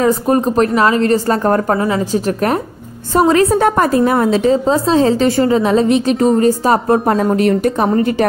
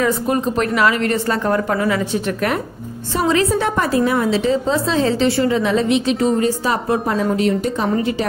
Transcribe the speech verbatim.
ஸ்கூலுக்கு போயிட்டு நானும் வீடியோஸ்லாம் கவர் பண்ணணும்னு நினச்சிட்டு இருக்கேன். ஸோ அவங்க ரீசெண்டாக பார்த்தீங்கன்னா வந்துட்டு personal health இஷ்யூன்றதுனால weekly two videos தான் அப்லோட் பண்ண முடியும்ட்டு கம்யூனிட்டி